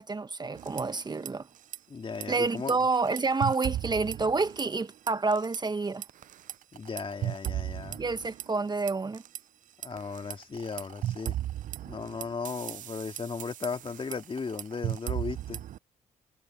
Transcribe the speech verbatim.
no sé cómo decirlo. Ya, ya, le gritó, ¿cómo? Él se llama Whisky, le gritó Whisky y aplaude enseguida. Ya, ya, ya, ya. Y él se esconde de una. Ahora sí, ahora sí. No, no, no, pero ese nombre está bastante creativo. ¿Y dónde, dónde lo viste?